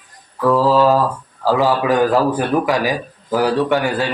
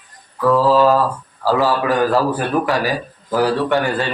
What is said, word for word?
તો હાલો આપણે જવું છે દુકાને. તો હવે દુકાને જઈને